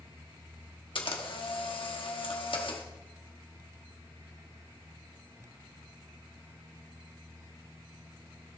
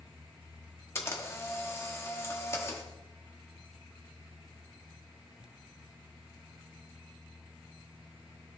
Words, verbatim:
(no speech)